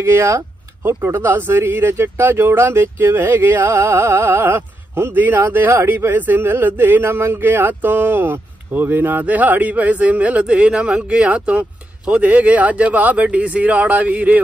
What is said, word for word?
गया हो टुटदा शरीर चिट्टा जोड़ा विच बह गया हुंदी ना दिहाड़ी पैसे मिलदे ना मंगिया तो होवे ना दिहाड़ी पैसे मिलदे ना मंगिया तो हो दे गया जवाब डी सी राड़ा वीरे